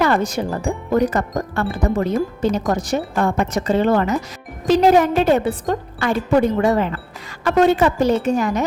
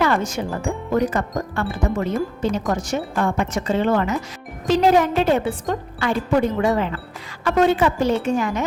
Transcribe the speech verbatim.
ആവശ്യമുള്ളത് ഒരു കപ്പ് അമൃതം പൊടിയും പിന്നെ കുറച്ച് പച്ചക്കറികളുമാണ്. പിന്നെ രണ്ട് ടേബിൾ സ്പൂൺ അരിപ്പൊടിയും കൂടെ വേണം. അപ്പോൾ ഒരു കപ്പിലേക്ക് ഞാൻ